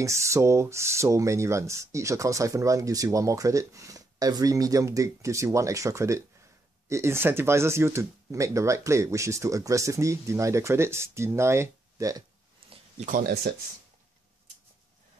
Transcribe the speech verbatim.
so, so many runs. Each account siphon run gives you one more credit. Every medium dig gives you one extra credit. It incentivizes you to make the right play, which is to aggressively deny their credits, deny their econ assets.